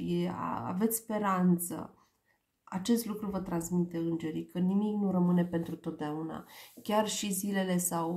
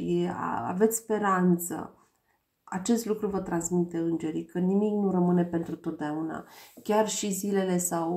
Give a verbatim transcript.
aveți speranță. Acest lucru vă transmite îngerii, că nimic nu rămâne pentru totdeauna. Chiar și zilele sau